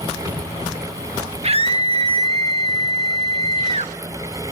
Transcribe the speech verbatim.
(no speech)